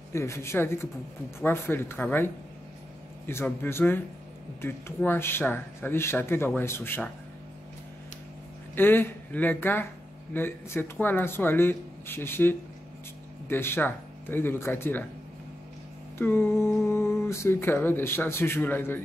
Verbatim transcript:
Et les féticheurs ont dit que pour, pour pouvoir faire le travail, ils ont besoin de trois chars. C'est-à-dire chacun doit avoir son char. Et les gars, les, ces trois-là sont allés chercher des chars, c'est-à-dire de le quartier là. Tous ceux qui avaient des chars ce jour-là, ils,